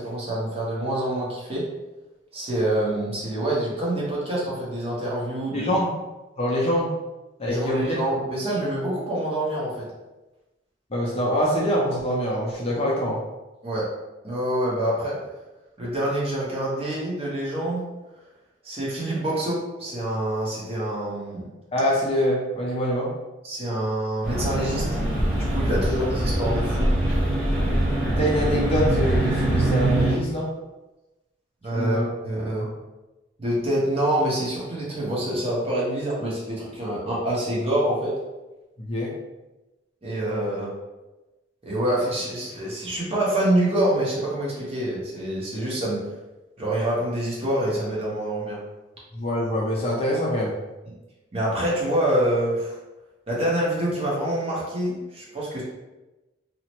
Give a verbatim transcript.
commence à me faire de moins en moins kiffer. C'est euh, c'est ouais, des- comme des podcasts en fait, des interviews, des Légende, genre légende, avec genre les Guillaume gens. Mais ça, je le mets beaucoup pour m'endormir en fait. Bah, mais c'est normal. Ah, c'est bien pour s'endormir, hein. Je suis d'accord avec toi, hein. Ouais. Ouais, ouais, bah après, le dernier que j'ai regardé de légende, c'est Philippe Boxo. C'est un, c'était un, Ah, c'est le. Ouais, dis-moi, dis-moi. c'est un médecin légiste. Du coup, il a toujours des histoires de fou. T'as une anecdote euh, de celui c'est un légiste, non? Tu peux nous Euh, raconter? euh, de tête, non, mais c'est surtout des trucs. Bon, ça, ça va paraître bizarre, mais c'est des trucs un- un- assez gore en fait. Ok. Et, euh, et ouais, enfin, je, je- je suis pas fan du gore, mais je sais pas comment expliquer. C'est c'est juste, ça me, genre, il raconte des histoires et ça m'aide à m'endormir. Je vois, je vois, mais c'est intéressant quand même. Mais après, tu vois, euh, la dernière vidéo qui m'a vraiment marqué, je pense que